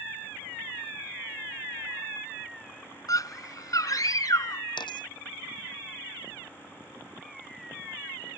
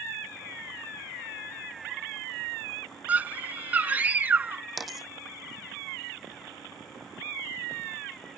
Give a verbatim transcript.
(no speech)